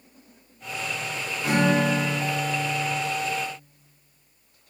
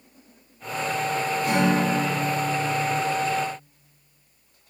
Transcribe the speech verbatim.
(no speech)